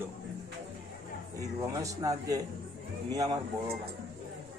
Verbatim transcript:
এই রমেশ নাথ যে উনি আমার বড় ভাই,